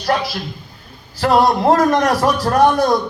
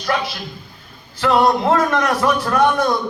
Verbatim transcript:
instruction. So మూడున్నర సంవత్సరాలు